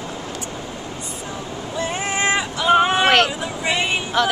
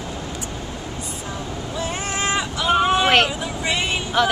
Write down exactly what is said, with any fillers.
Somewhere over Wait. the rainbow. Oh,